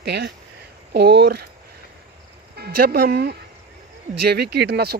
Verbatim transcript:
हैं। और जब हम जैविक कीटनाशकों